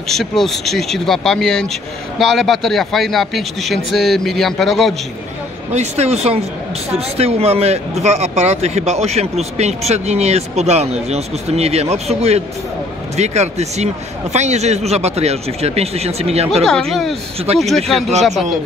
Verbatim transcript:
trzy plus trzydzieści dwa pamięć, no ale bateria fajna, pięć tysięcy miliamperogodzin. No i z tyłu są, z tyłu mamy dwa aparaty, chyba osiem plus pięć, przedni nie jest podany, w związku z tym nie wiem. Obsługuje dwie karty SIM. No fajnie, że jest duża bateria rzeczywiście, pięć tysięcy miliamperogodzin. No tak, no przy takim wyświetlaczu.